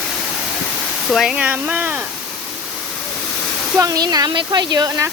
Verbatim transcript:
สวยงามมากช่วงนี้น้ำไม่ค่อยเยอะนะ